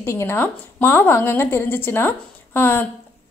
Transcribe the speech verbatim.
மாவு அங்கங்கே தெரிஞ்சிச்சுன்னா